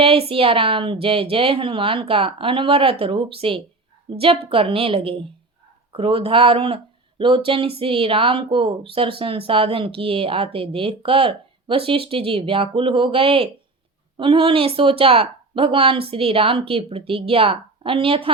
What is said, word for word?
जय सिया राम जय जय हनुमान का अनवरत रूप से जप करने लगे। क्रोधारुण लोचन श्री राम को सरसन साधन किए आते देखकर वशिष्ठ जी व्याकुल हो गए। उन्होंने सोचा, भगवान श्री राम की प्रतिज्ञा अन्यथा